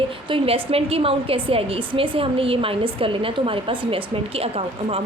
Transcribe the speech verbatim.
तो इन्वेस्टमेंट की अमाउंट कैसे आएगी, इसमें से हमने ये माइनस कर लेना, तो हमारे पास इन्वेस्टमेंट की अकाउंट